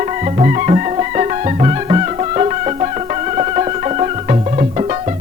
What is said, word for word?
(no speech)